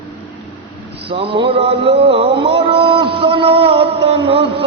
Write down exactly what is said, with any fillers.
समरल हमरो सनातन।